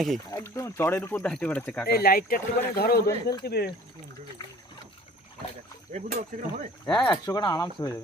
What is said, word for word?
নাকি একদম চড়ের উপর দিয়ে হেঁটে বেড়াচ্ছে কাকা। এই লাইটটা একটুখানি ধরো, দম ফেলতে হবে। এই বুঝো একশো গ্রাম হবে? হ্যাঁ একশো গ্রাম আরামসে হয়ে যাবে।